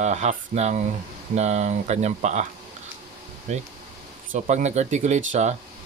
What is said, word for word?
uh, half ng, ng kanyang paa. Okay? So pag nag-articulate siya,